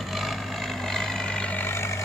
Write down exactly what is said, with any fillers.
(no speech)